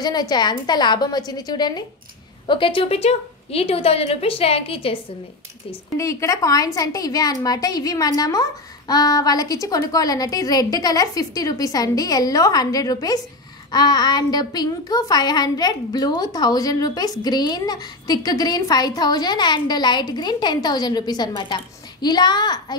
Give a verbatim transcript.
వచ్చాయి, అంత లాభం వచ్చింది చూడండి. ఓకే చూపించు. ఈ టూ థౌజండ్ రూపీస్ శ్రేయాకి ఇచ్చేస్తుంది. తీసుకోండి. ఇక్కడ కాయిన్స్ అంటే ఇవే అనమాట. ఇవి మనము వాళ్ళకి ఇచ్చి కొనుక్కోవాలన్నట్టు. రెడ్ కలర్ ఫిఫ్టీ రూపీస్ అండి, yellow hundred rupees and pink five hundred, blue thousand rupees, green thick green five thousand and light green ten thousand rupees అనమాట. ఇలా